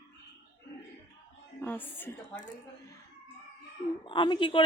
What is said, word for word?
আচ্ছা আমি কি করে